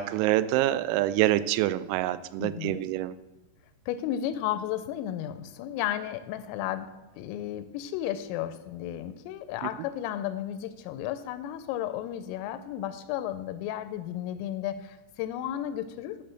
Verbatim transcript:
da, eee, yer açıyorum Hı hayatımda hı. diyebilirim. Peki müziğin hafızasına inanıyor musun? Yani, mesela, eee, bir şey yaşıyorsun diyelim ki, eee, Hı hı. arka planda bir müzik çalıyor. Sen daha sonra o müziği hayatının başka alanında bir yerde dinlediğinde seni o ana götürür